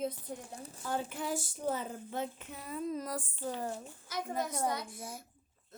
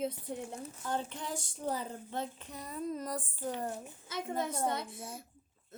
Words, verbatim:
gösterelim. Arkadaşlar bakın nasıl. Arkadaşlar